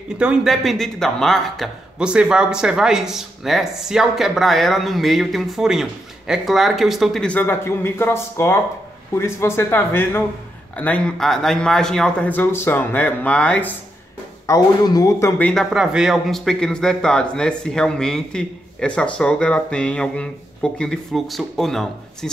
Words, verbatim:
Então, independente da marca, você vai observar isso, né? Se ao quebrar ela no meio tem um furinho. É claro que eu estou utilizando aqui um microscópio, por isso você está vendo na, im na imagem em alta resolução, né? Mas a olho nu também dá para ver alguns pequenos detalhes, né? Se realmente essa solda ela tem algum pouquinho de fluxo ou não.